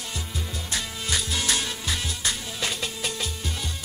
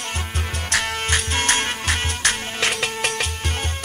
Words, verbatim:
(no speech)